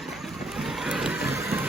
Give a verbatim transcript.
(no speech)